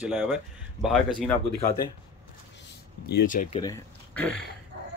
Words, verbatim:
चलाया हुआ है। बाहर का सीन आपको दिखाते हैं, ये चेक करें।